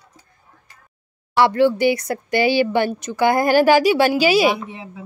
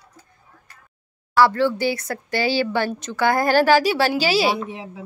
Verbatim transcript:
आप लोग देख सकते हैं ये बन चुका है है ना दादी? बन गया ये? बन गया, बन